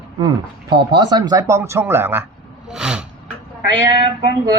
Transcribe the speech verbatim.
嗯，婆婆使唔使幫沖涼啊？係啊，幫佢